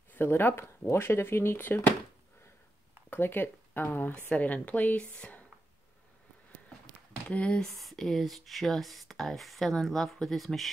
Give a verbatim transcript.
fill it up, wash it if you need to, click it, uh, set it in place. This is just, I fell in love with this machine.